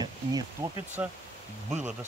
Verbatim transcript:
не топится. Было достаточно.